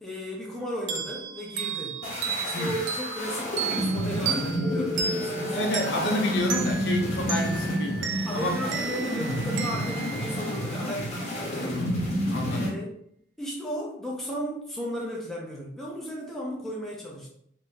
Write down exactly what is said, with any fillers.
Ee, bir kumar oynadı ve girdi. O çok klasik bir yüz modeli vardı. Evet, evet, adını biliyorum da şey, çok ayrıntısını bilmiyorum. Ama ee, işte o doksan sonları üretilen bir ürün ve onun üzerine devamlı koymaya çalıştım.